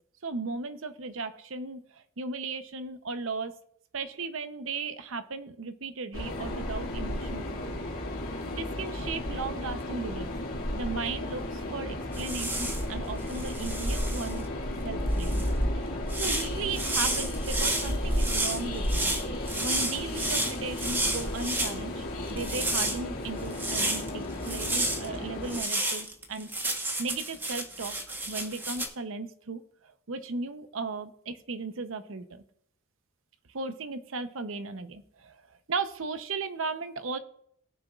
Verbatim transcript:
So moments of rejection, humiliation, or loss, especially when they happen repeatedly or without emotion, this can shape long lasting beliefs. The mind looks for explanations, and often the easiest one is self blame. So, usually it happens because something is wrong with you. When these interpretations go unchallenged, they, they harden into identities, label, uh, label narratives, and negative self talk when becomes the lens through which new uh, experiences are filtered, forcing itself again and again. Now, social environment also